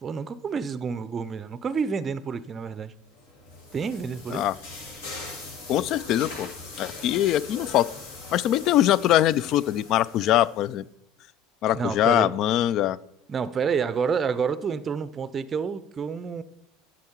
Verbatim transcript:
Pô, nunca comi esses gourmet, nunca vi vendendo por aqui, na verdade. Tem vendendo por aí? Ah, com certeza, pô. Aqui, aqui não falta. Mas também tem os naturais, né, de fruta, de maracujá, por exemplo. Maracujá, não, manga. Não, pera aí. Agora, agora tu entrou num ponto aí que eu, que eu não,